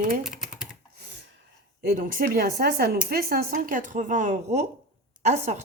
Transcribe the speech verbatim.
Et donc, c'est bien ça. Ça nous fait cinq cent quatre-vingts euros à sortir.